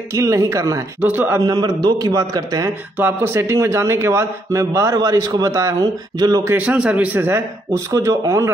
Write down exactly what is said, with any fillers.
किल नहीं करना है। दोस्तों अब नंबर दो की बात करते हैं। तो आपको सेटिंग में जाने के बाद मैं बार बार इसको बताया हूं, जो लोकेशन सर्विसेज है उसको जो ऑन